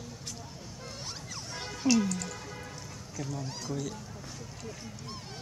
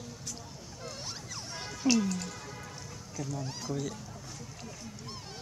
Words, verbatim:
Cái mông cười